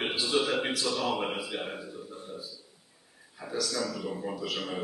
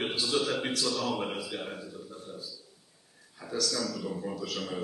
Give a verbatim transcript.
Az ötlet mit szólt a hangverőzgyár helyzetet lesz? Hát ezt nem tudom pontosan,